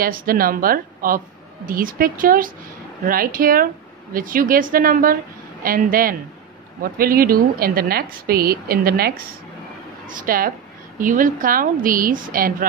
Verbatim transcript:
guess the number of these pictures right here, which you guess the number, and then what will you do in the next page? In the next step, you will count these and write